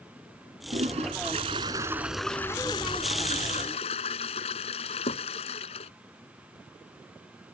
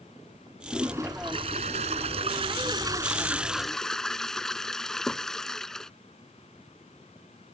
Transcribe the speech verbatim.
(no speech)